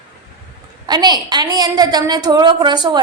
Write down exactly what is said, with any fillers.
અને આની અંદર તમને થોડોક રસો